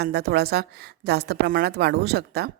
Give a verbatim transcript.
कांदा थोडासा जास्त प्रमाणात वाढवू शकता.